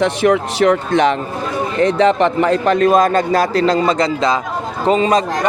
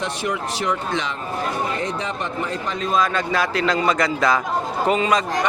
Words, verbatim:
Sa short-short lang, eh dapat maipaliwanag natin ng maganda kung mag